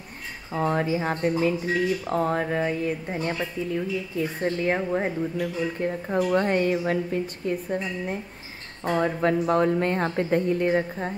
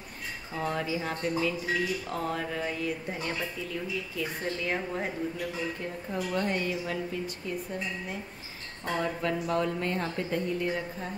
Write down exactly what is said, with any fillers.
और यहाँ पे मिंट लीफ और ये धनिया पत्ती ली हुई है, केसर लिया हुआ है, दूध में घोल के रखा हुआ है, ये वन पिंच केसर हमने, और वन बाउल में यहाँ पे दही ले रखा है।